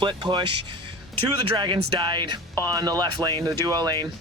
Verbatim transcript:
split push. Two of the dragons died on the left lane, the duo lane.